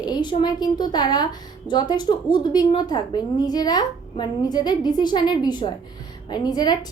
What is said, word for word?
এই সময় কিন্তু তারা যথেষ্ট উদ্বিগ্ন থাকবে নিজেরা, মানে নিজেদের ডিসিশনের বিষয়, মানে নিজেরা